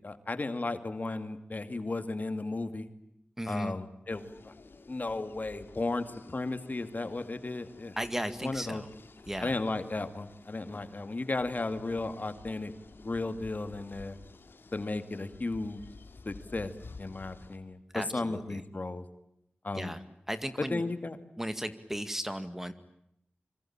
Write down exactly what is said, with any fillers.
uh, I didn't like the one that he wasn't in the movie. Mm-hmm. Um, it, no way. Born Supremacy, is that what they did? It, I, yeah, I think so. Those. Yeah. I didn't like that one. I didn't like that one. You got to have the real authentic, real deal in there to make it a huge success, in my opinion, for some of these Absolutely. roles. Um, Yeah. I think but when then you got, when it's like based on one